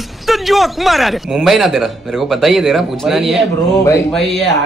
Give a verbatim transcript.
तो जोक मारा रे। मुंबई ना तेरा, मेरे को पता ही है तेरा, पूछना नहीं है। मुंबई है।